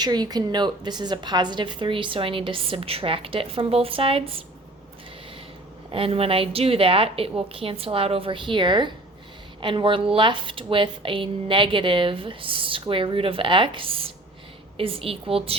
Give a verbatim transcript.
sure you can note this is a positive three, so I need to subtract it from both sides. And when I do that, it will cancel out over here, and we're left with a negative square root of x is equal